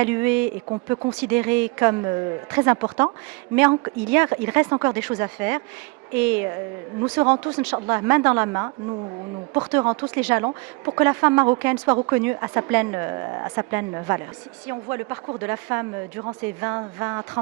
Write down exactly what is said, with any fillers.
évalué et qu'on peut considérer comme euh, très important, mais en, il, y a, il reste encore des choses à faire. Et euh, nous serons tous, Inch'Allah, main dans la main, nous, nous porterons tous les jalons pour que la femme marocaine soit reconnue à sa pleine, euh, à sa pleine valeur. Si, si on voit le parcours de la femme durant ces vingt, vingt, trente